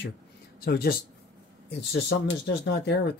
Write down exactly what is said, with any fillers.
So just, it's just something that's just not there with